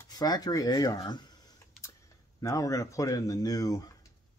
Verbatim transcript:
factory A R. Now we're going to put in the new